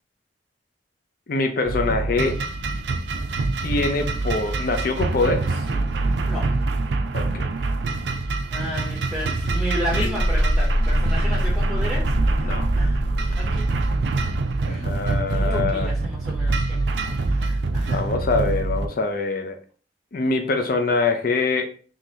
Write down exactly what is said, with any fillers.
Mi personaje tiene po- nació con poderes. No. Ok. Ah, mi pers- mi- la misma pregunta. ¿Mi personaje nació con poderes? No. Ok. Uh, ya sé más o menos qué. Vamos a ver, vamos a ver. Mi personaje